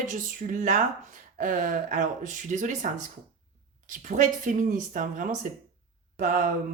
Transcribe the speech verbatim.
je suis là, euh, alors je suis désolée, c'est un discours qui pourrait être féministe, hein, vraiment c'est pas...